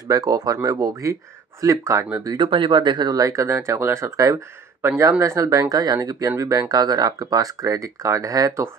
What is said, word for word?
Cashback offer में, वो भी फ्लिपकार्ट में। वीडियो पहली बार देख रहे तो लाइक कर देना, चैनल को सब्सक्राइब। पंजाब नेशनल बैंक का यानी कि पीएनबी बैंक का अगर आपके पास क्रेडिट कार्ड है तो